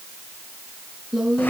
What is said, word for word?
Slowly